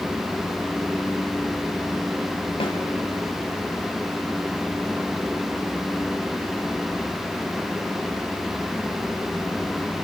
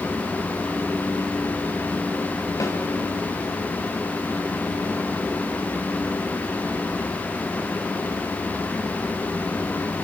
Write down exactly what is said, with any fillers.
(no speech)